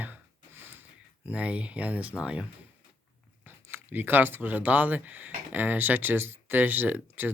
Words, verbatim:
неї, я не знаю. Лікарство вже дали, ще через тиждень,